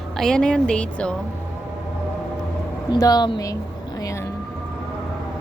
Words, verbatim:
Ayan na yung dates, oh. Ang dami. Ayan.